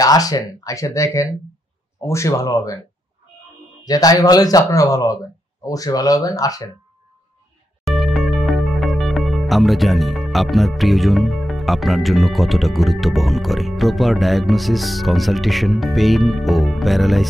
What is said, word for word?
আসেন, আইসা দেখেন, অবশ্যই ভালো হবেন। যেটা আমি ভালো হয়েছি আপনারা ভালো হবেন, অবশ্যই ভালো হবেন। আসেন। আমরা জানি আপনার প্রিয়জন আপনার জন্য কতটা গুরুত্ব বহন করে। প্রপার ডায়াগনোসিস, কনসালটেশন, পেইন ও প্যারালাইসিস